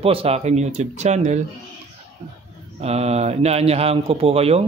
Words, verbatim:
po sa aking YouTube channel. Uh, inaanyahan ko po kayong